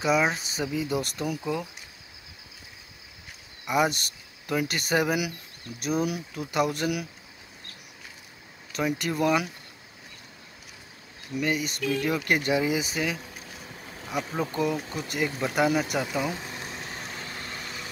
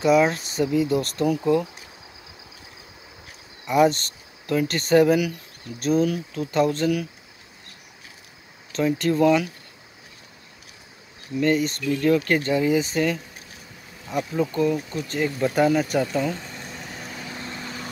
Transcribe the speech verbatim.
नमस्कार सभी दोस्तों को। आज सत्ताईस जून दो हज़ार इक्कीस मैं इस वीडियो के ज़रिए से आप लोग को कुछ एक बताना चाहता हूँ।